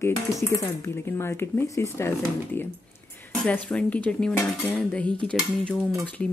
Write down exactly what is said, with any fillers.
के किसी के साथ भी, लेकिन मार्केट में इसी स्टाइल से मिलती है। रेस्टोरेंट की चटनी बनाते हैं, दही की चटनी जो मोस्टली